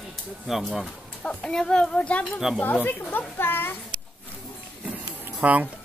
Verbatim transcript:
Ngon ngon. Ngon bụng luôn. Không.